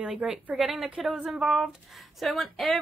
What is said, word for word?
really great for getting the kiddos involved. So I want every